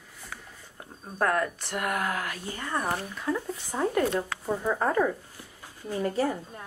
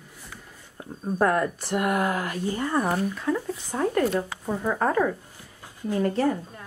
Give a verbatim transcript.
But, uh, yeah, I'm kind of excited for her other, I mean, again,